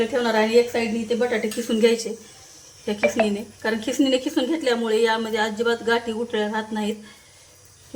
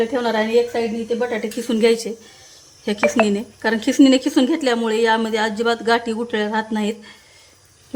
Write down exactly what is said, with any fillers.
ठेवणार आणि एक साईडनी ते बटाटे किसून घ्यायचे ह्या किसणीने, कारण किसणीने किसून घेतल्यामुळे यामध्ये अजिबात गाठी गुठळ्या राहत नाहीत.